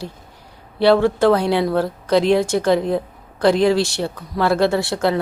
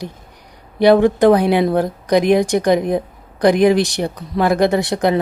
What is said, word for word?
या वृत्तवाहिन्यांवर करिअरचे career career विषयक मार्गदर्शन करणारे